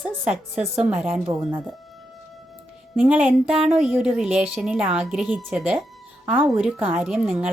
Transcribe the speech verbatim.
സക്സസ്സും വരാൻ പോകുന്നത്. നിങ്ങൾ എന്താണോ ഈ ഒരു റിലേഷനിൽ ആഗ്രഹിച്ചത് ആ ഒരു കാര്യം നിങ്ങൾ